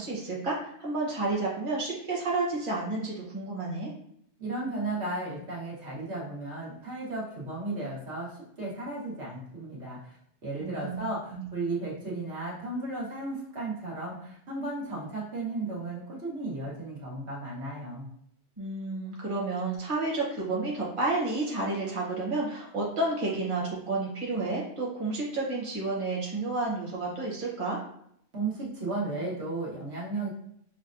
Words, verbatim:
수 있을까? 한번 자리 잡으면 쉽게 사라지지 않는지도 궁금하네. 이런 변화가 일상에 자리 잡으면 사회적 규범이 되어서 쉽게 사라지지 않습니다. 예를 들어서 분리배출이나 텀블러 사용 습관처럼 한번 정착된 행동은 꾸준히 이어지는 경우가 많아요. 음, 그러면 사회적 규범이 더 빨리 자리를 잡으려면 어떤 계기나 조건이 필요해? 또 공식적인 지원에 중요한 요소가 또 있을까? 공식 지원 외에도 영향력